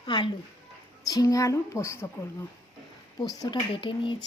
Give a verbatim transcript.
আলু ঝিঙে আলু পোস্ত করব। পোস্তটা বেটে নিয়েছি।